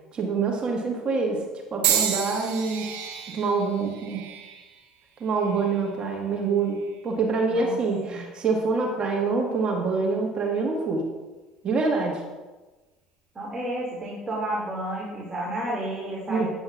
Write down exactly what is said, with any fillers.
Tipo, meu sonho sempre foi esse, tipo, acordar e tomar um, tomar um banho na praia, um mergulho. Porque pra mim, assim, se eu for na praia e não tomar banho, pra mim eu não fui. De verdade. Então, é, você tem que tomar banho, pisar na areia, sabe?